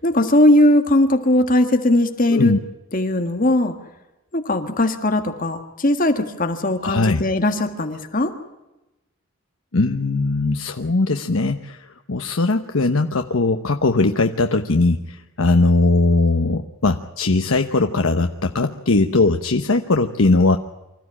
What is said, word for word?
なんかそういう感覚を大切にしているうん。っていうのは、なんか昔からとか、小さい時からそう感じはい。ていらっしゃったんですか？うーん、そうですね。おそらくなんかこう過去を振り返った時に、あの、ま、小さい頃からだったかっていうと、小さい頃っていうのは